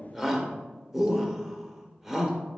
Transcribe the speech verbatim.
Huh? Ooh, huh?